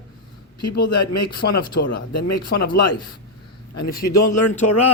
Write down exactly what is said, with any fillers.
people that make fun of Torah, that make fun of life. And if you don't learn Torah,